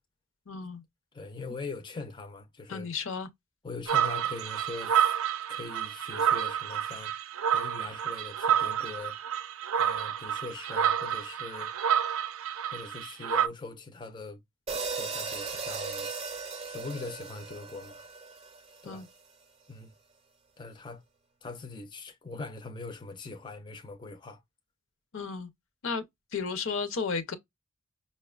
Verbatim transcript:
嗯，对，因为我也有劝他嘛，就那你是说，我有劝他可以说可以学学什么像德语啊之类的，去德国呃读硕士啊，或者是或者是去欧洲其他的国家读，像我比较喜欢德国嘛，对吧？嗯嗯，但是他他自己去我感觉他没有什么计划，也没什么规划。嗯，那比如说作为个